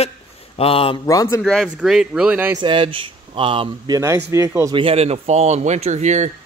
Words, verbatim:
Um, runs and drives great, really nice edge. Um, be a nice vehicle as we head into fall and winter here.